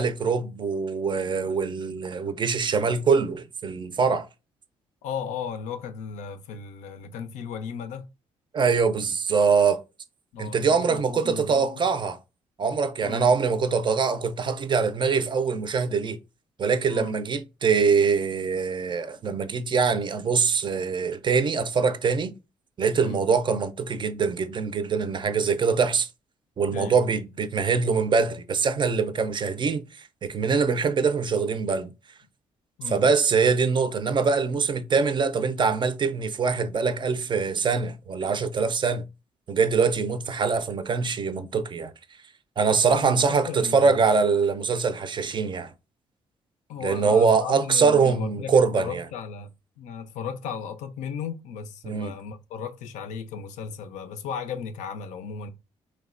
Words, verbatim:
الملك روب و- وال- وجيش الشمال كله في الفرح. اه اه اللي هو كان ال- في ال- اللي كان فيه الوليمة ده. ايوه بالظبط. اه انت دي عمرك ما كنت تتوقعها. عمرك يعني انا امم عمري ما كنت اتوقع، كنت حاطط ايدي على دماغي في اول مشاهده ليه. ولكن اه لما جيت آه، لما جيت يعني ابص آه، تاني اتفرج تاني، لقيت امم الموضوع كان منطقي جدا جدا جدا ان حاجه زي كده تحصل. والموضوع ايوه بيت- بيتمهد له من بدري، بس احنا اللي كمشاهدين مننا بنحب ده فمش واخدين بالنا. امم فبس هي دي النقطة. انما بقى الموسم الثامن لا، طب انت عمال تبني في واحد بقالك ألف سنة ولا عشرة آلاف سنة، وجاي دلوقتي يموت في حلقة، فما كانش منطقي يعني. انا الصراحة هو انصحك تتفرج عامة على المسلسل الحشاشين يعني، هو لان انا هو بصراحة زي زي ما قلت اكثرهم لك قربا اتفرجت يعني. على انا اتفرجت على لقطات منه، بس مم. ما ما اتفرجتش عليه كمسلسل بقى، بس هو عجبني كعمل عموما.